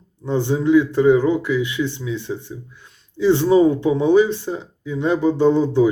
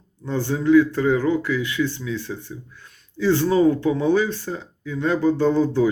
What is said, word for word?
на землі три роки і шість місяців. І знову помолився, і небо дало дощ.